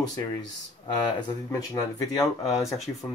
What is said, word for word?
series, uh, as I did mention in the video. Uh, it's actually from